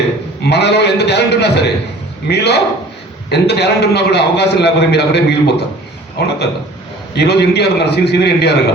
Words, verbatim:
మనలో ఎంత టాలెంట్ ఉన్నా సరే, మీలో ఎంత టాలెంట్ ఉన్నా కూడా అవకాశం లేకపోతే మీరు అక్కడే మిగిలిపోతారు. అవునా కదా? ఈరోజు ఎన్టీఆర్ ఉన్నారు, సీనియర్ ఎన్టీఆర్ గారు.